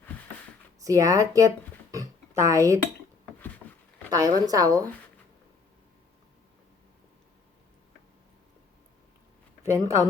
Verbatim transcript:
เสียเจ็ดตายตายวันเสาร์แฟนเก่า